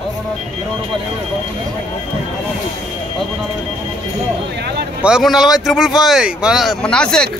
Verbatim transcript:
పదకొండు నలభై triple five Nashik